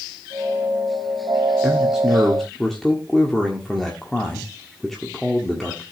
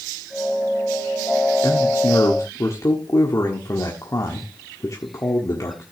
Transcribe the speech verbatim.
Aaron's nerves were still quivering from that cry, which recalled the dark